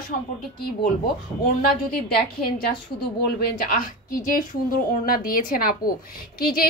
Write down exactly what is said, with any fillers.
সম্পর্কে কি বলবো, ওড়না যদি দেখেন যা শুধু বলবেন যে আহ কি যে সুন্দর ওড়না দিয়েছেন আপু, কি যে